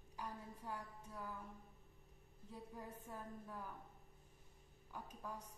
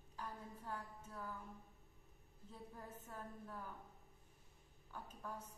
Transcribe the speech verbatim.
And in fact, um, a person uh, occupies